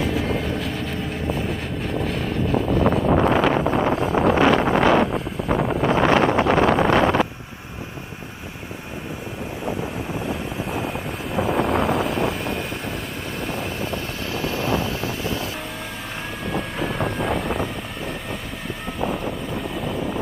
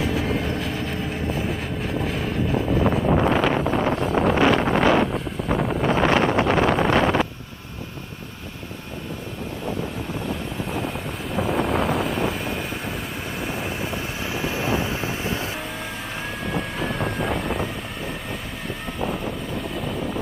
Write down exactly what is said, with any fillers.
(no speech)